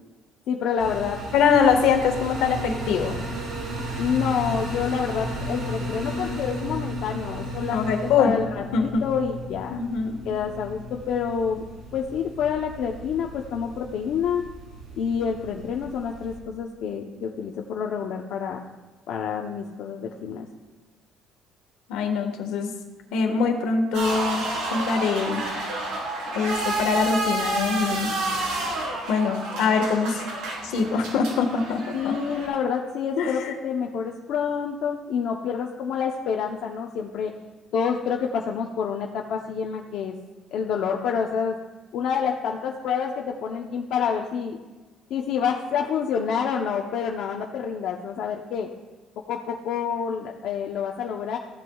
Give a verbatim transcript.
Sí, pero la verdad... Pero no lo sientes como tan efectivo. No, yo la verdad el prefiero porque es momentáneo, solamente para el ratito y ya uh-huh. quedas a gusto, pero pues sí, fuera la creatina, pues tomo proteína y el preentreno son las tres cosas que, que utilizo por lo regular para, para mis cosas del gimnasio. Ay no, entonces eh, muy pronto contaré esto para la rutina y bueno, a ver cómo sigo. Sí, la verdad sí, espero que te mejores pronto y no pierdas como la esperanza, ¿no? Siempre, todos creo que pasamos por una etapa así en la que es el dolor, pero esa es una de las tantas pruebas que te ponen aquí para ver si, si, si vas a funcionar o no, pero no, no te rindas, vas a ver que poco a poco eh, lo vas a lograr.